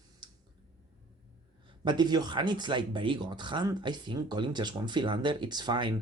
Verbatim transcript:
But if your hand is like very God hand, I think calling just one Philander, it's fine.